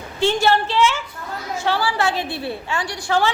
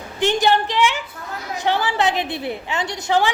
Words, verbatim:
তিনজনকে সমান ভাগে দিবে। এখন যদি সমান